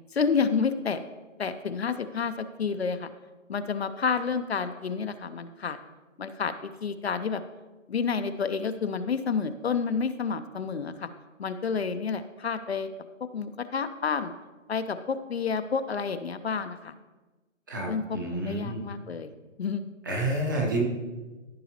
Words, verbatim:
ซึ่งยังไม่แตะ แตะถึง ห้าสิบห้า สักทีเลยอะค่ะ มันจะมาพลาดเรื่องการกินนี่แหละค่ะ มันขาด มันขาดวิธีการที่แบบวินัยในตัวเอง ก็คือมันไม่เสมอต้น มันไม่สม่ำเสมออะค่ะ มันก็เลยเนี่ยแหละ พลาดไปกับพวกหมูกระทะบ้าง ไปกับพวกเบียร์ พวกอะไรอย่างเงี้ยบ้างอะค่ะ ซครับ ึ่งควอืบคุมได้ยากม มากเลย อา ที